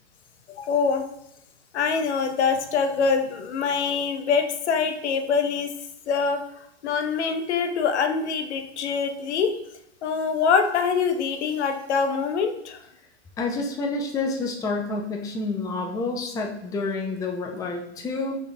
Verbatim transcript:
Oh, I know the struggle. My bedside table is uh, non-mental to unread literally. Uh, what are you reading at the moment? I just finished this historical fiction novel set during the World War two.